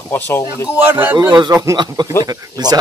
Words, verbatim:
kosong. Kosong apa? Bisa